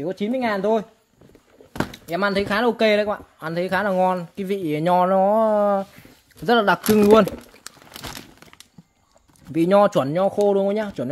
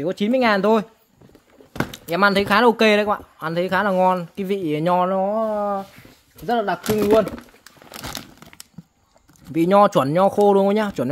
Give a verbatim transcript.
chỉ có chín mươi ngàn thôi. Em ăn thấy khá là ok đấy các bạn, ăn thấy khá là ngon, cái vị nho nó rất là đặc trưng luôn. Vị nho chuẩn nho khô luôn nhá, chuẩn